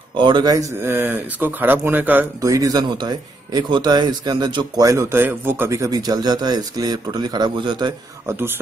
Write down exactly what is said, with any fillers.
और गाइज इसको खराब होने का दो ही रीजन होता है। एक होता है इसके अंदर जो कॉइल होता है वो कभी कभी जल जाता है, इसके लिए टोटली खराब हो जाता है, और दूसरा